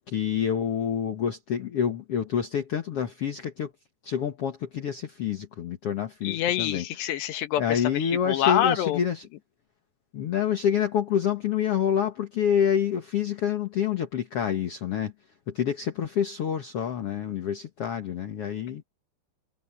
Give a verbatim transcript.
que eu gostei, eu, eu gostei tanto da física que eu, chegou um ponto que eu queria ser físico, me tornar E físico aí, também. que que você você chegou a prestar Aí eu achei, eu vestibular cheguei ou? na, não, eu cheguei na conclusão que não ia rolar porque aí física eu não tenho onde aplicar isso, né? Eu teria que ser professor só, né? Universitário, né? E aí